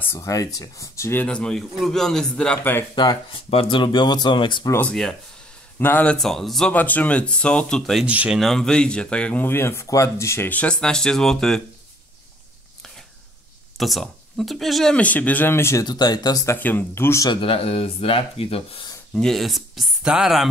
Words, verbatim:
Słuchajcie, czyli jedna z moich ulubionych zdrapek, tak? Bardzo lubię owocową eksplozję. No ale co? Zobaczymy, co tutaj dzisiaj nam wyjdzie. Tak jak mówiłem, wkład dzisiaj szesnaście złotych. To co? No to bierzemy się, bierzemy się tutaj. To z takie dłuższe zdrapki, to nie staram